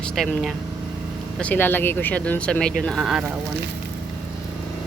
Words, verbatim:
stem niya. Tapos ilalagay ko siya dun sa medyo naaarawan.